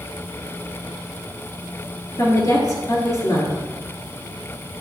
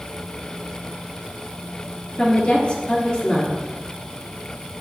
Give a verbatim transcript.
From the depths of his love,